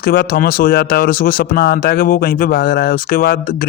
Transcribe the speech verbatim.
उसके बाद थॉमस सो जाता है और उसको सपना आता है कि वो कहीं पे भाग रहा है। उसके बाद